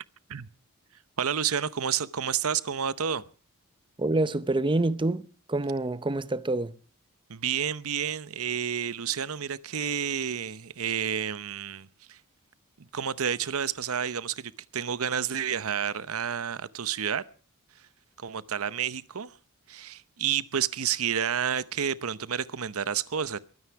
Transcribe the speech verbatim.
Hola Luciano, ¿cómo está- cómo estás? ¿Cómo va todo? Hola, súper bien. ¿Y tú? ¿Cómo, cómo está todo? Bien, bien. Eh, Luciano, mira que, em, como te he dicho la vez pasada, digamos que yo que tengo ganas de viajar a, a tu ciudad, como tal a México, y pues quisiera que de pronto me recomendaras cosas.